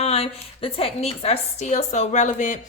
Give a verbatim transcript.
time. The techniques are still so relevant.